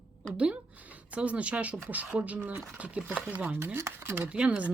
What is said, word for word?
один, це означає, що пошкоджене тільки пакування. От, я не знаю.